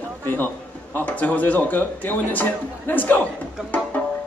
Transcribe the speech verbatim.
可以哈。好，最后这首歌，给我你的钱 ，Let's go。刚刚